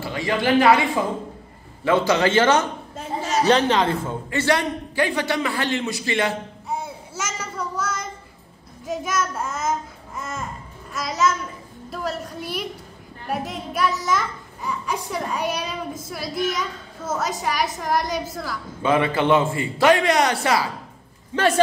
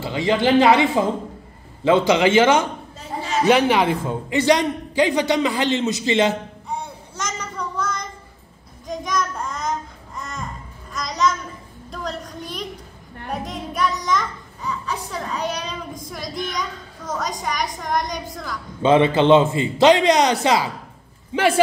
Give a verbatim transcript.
تغير لن نعرفه، لو تغير لن نعرفه. إذن كيف تم حل المشكلة؟ لما فواز جاب أعلام دول الخليج، بعدين قال له أشر أيامك السعودية، فهو أشر عشر عليه بسرعة. بارك الله فيك. طيب يا سعد، ما